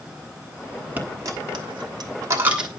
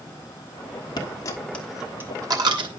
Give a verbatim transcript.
(no speech)